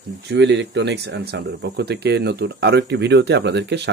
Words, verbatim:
Jewel electronics and সাউন্ডের পক্ষ থেকে নতুন আরো একটি ভিডিওতে আপনাদেরকে